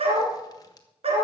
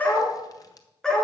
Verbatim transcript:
(no speech)